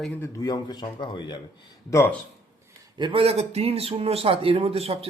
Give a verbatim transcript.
কিন্তু দুই অঙ্কের সংখ্যা হয়ে যাবে দশ। এরপরে দেখো তিন শূন্য সাত, এর মধ্যে সবচেয়ে